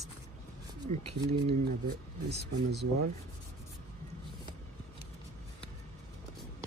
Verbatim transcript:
cleaning a bit this one as well.